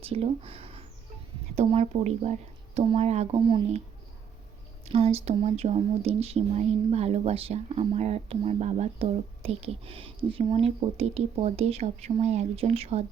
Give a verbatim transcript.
ছিল তোমার পরিবার। তোমার আগমনে আজ তোমার জন্মদিন। সীমাহীন ভালোবাসা আমার আর তোমার বাবার তরফ থেকে। জীবনের প্রতিটি পদে সবসময় একজন সৎ